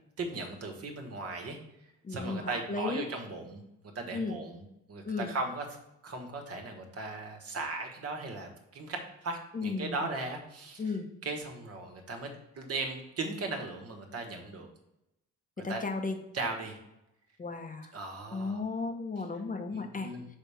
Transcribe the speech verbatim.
tiếp nhận từ phía bên ngoài ấy, xong rồi Ừm, người hợp ta bỏ vô lý. trong bụng, người ta để Ừm. bụng, người ta Ừm. không có không có thể nào người ta xả cái đó hay là kiếm cách thoát những cái Ừm. đó ra á. Ừm. Cái xong rồi người ta mới đem chính cái năng lượng mà người ta nhận được, Người người ta ta trao đi. trao đi. Wow! Ờ. Ồ, đúng rồi, đúng rồi. Ừm, À ừm.